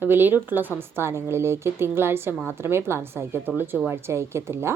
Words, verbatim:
വെളിയിലോട്ടുള്ള സംസ്ഥാനങ്ങളിലേക്ക് തിങ്കളാഴ്ച മാത്രമേ പ്ലാൻസ് അയക്കത്തുള്ളൂ, ചൊവ്വാഴ്ച അയക്കത്തില്ല.